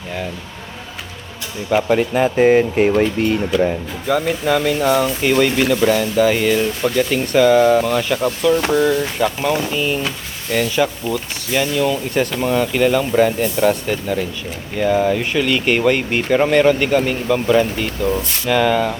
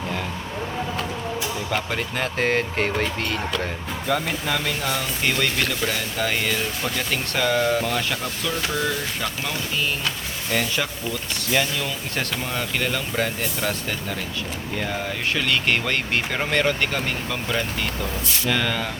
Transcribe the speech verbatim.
Yan. So, ipapalit natin K Y B na brand. Gamit namin ang K Y B na brand dahil pagdating sa mga shock absorber, shock mounting, and shock boots, yan yung isa sa mga kilalang brand and trusted na rin siya. Kaya usually K Y B, pero meron din kaming ibang brand dito na